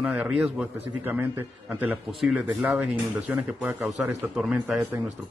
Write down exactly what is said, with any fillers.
de riesgo específicamente ante las posibles deslaves e inundaciones que pueda causar esta tormenta ETA en nuestro país.